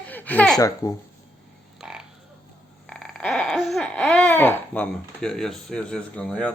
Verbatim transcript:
Wieszaku. O, mamy. Jest, jest, jest glonojada.